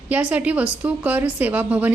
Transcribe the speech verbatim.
यासाठी वस्तू कर सेवा भवन